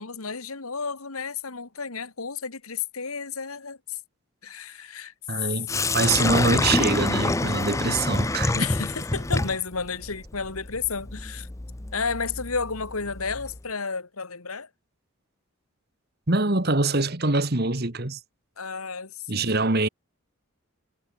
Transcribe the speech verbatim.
Vamos nós de novo nessa montanha russa de tristezas. Ai, mais uma noite chega, né? Com aquela depressão. Mais uma noite aqui com ela depressão. Ah, mas tu viu alguma coisa delas pra, pra lembrar? Não, eu tava só escutando as músicas. Ah, E sim. geralmente